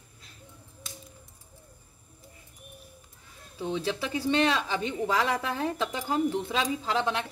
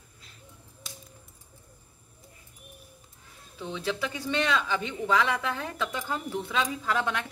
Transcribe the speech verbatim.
तो जब तक इसमें अभी उबाल आता है तब तक हम दूसरा भी फाड़ा बना के